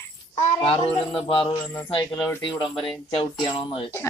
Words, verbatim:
പാറൂരിന്ന് പാറൂരിന്ന് cycle വെട്ടി ഇവിടം വരെ ചവിട്ടിയാണോ വന്നത്.